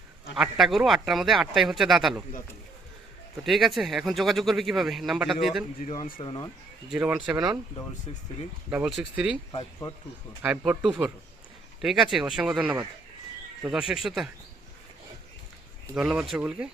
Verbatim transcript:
আটটা গরু, আটটার মধ্যে আটটাই হচ্ছে দাঁতালো। তো ঠিক আছে, এখন যোগাযোগ করবে কিভাবে? নাম্বারটা দিয়ে দেন। Zero one seven one zero one seven one double six three double six three five four two four five four two four ঠিক আছে, অসংখ্য ধন্যবাদ। তো দর্শক শ্রোতা, ধন্যবাদ সকলকে।